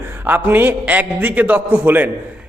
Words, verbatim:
আপনি একদিকে দক্ষ হলেন,